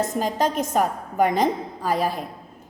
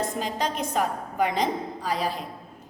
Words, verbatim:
रसमयता के साथ वर्णन आया है।